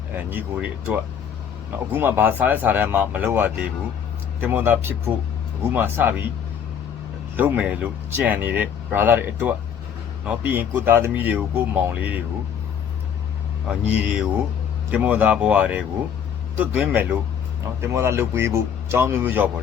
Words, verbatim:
အဲညီကိုတွေအတွက်နော်အခုမှဘာစားလဲစားတယ်မှမလုပ်ရသေးဘူးတင်မွန်သားဖြစ်ဖို့အခုမှစပြီးလုပ်မယ်လို့ကြံနေတဲ့ brother တွေအတွက်နော်ပြီးရင်ကိုသားသမီးတွေကိုကိုမောင်လေးတွေကိုညီတွေကိုတင်မွန်သားဘဝတွေကိုတွတ်သွင်းမယ်လို့နော်တင်မွန်သားလုပ်ပေးဖို့အကြောင်းမျိုးမျိုးရောက်ပါ